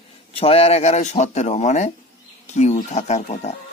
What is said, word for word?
ছয় আর এগারোয় সতেরো, মানে কিউ থাকার কথা।